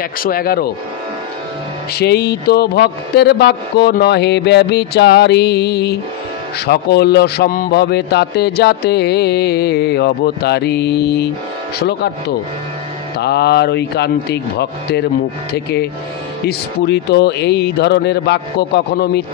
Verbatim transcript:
একশো এগারো সেই তো ভক্তের বাক্য নহে ব্যভিচারী সকল সম্ভবে তাতে যাতে অবতারী। শ্লোকার্থ তার ঐকান্তিক ভক্তের মুখ থেকে স্ফুরিত এই ধরনের বাক্য কখনো মিথ্যা